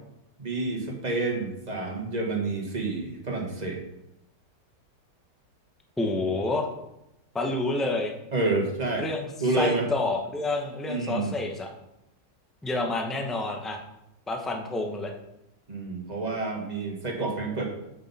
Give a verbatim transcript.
B สเปนสามเยอรมนีสี่ฝรั่งเศสโหปะรู้เลยเออใช่เรื่องไส้กรอกเรื่องเรื่องซอสเซจอะเยอรมันแน่นอนอะป้าฟันธงเลยอืมเพราะว่ามีไส้กรอกแฟรงก์เฟิร์ต